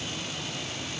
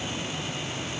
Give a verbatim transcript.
(no speech)